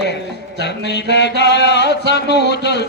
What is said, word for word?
ਚਰਨੀ ਲੈ ਗਿਆ ਸਾਨੂੰ